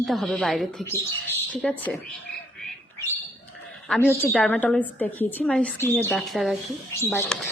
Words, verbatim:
নিতে হবে বাইরে থেকে, ঠিক আছে। আমি হচ্ছে ডার্মাটোলজিস্ট দেখিয়েছি, মানে স্কিনের ডাক্তার আর কি, বাট